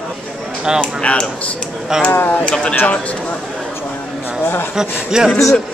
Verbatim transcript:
I don't Adams. Oh, uh, something Adams. No. Uh, yeah.